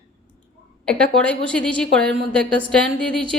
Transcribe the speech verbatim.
একটা কড়াই বসিয়ে দিয়েছি, কড়াইয়ের মধ্যে একটা স্ট্যান্ড দিয়ে দিয়েছি,